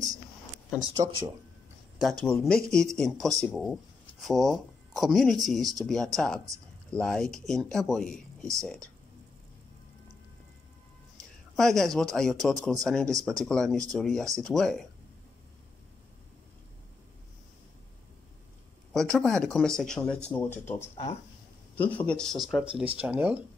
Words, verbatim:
and structure that will make it impossible for communities to be attacked like in Ebonyi, he said. Alright guys, what are your thoughts concerning this particular news story as it were? Well, drop by at the comment section, let us know what your thoughts are. Don't forget to subscribe to this channel